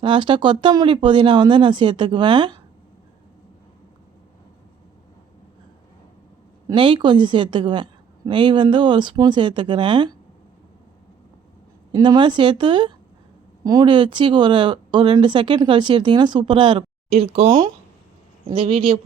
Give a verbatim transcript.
லாஸ்ட்டாக கொத்தமல்லி புதினா வந்து நான் சேர்த்துக்குவேன். நெய் கொஞ்சம் சேர்த்துக்குவேன். நெய் வந்து ஒரு ஸ்பூன் சேர்த்துக்கிறேன். இந்த மாதிரி சேர்த்து மூடி வச்சு ஒரு ஒரு ரெண்டு செகண்ட் கழிச்சு எடுத்திங்கன்னா சூப்பராக இருக்கும் இருக்கும் இந்த வீடியோ